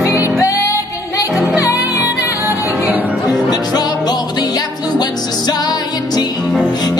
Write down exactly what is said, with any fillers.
feedback and make a man out of you. The trouble with the affluent society